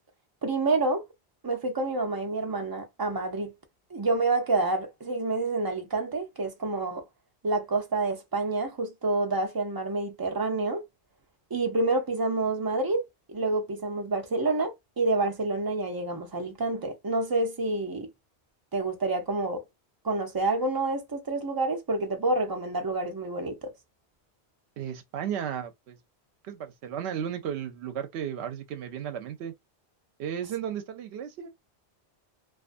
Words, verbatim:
Primero me fui con mi mamá y mi hermana a Madrid. Yo me iba a quedar seis meses en Alicante, que es como la costa de España, justo da hacia el mar Mediterráneo. Y primero pisamos Madrid, y luego pisamos Barcelona, y de Barcelona ya llegamos a Alicante. No sé si te gustaría como conocer alguno de estos tres lugares, porque te puedo recomendar lugares muy bonitos. Eh, España, pues, ¿qué es Barcelona? El único el lugar que ahora sí que me viene a la mente es en donde está la iglesia.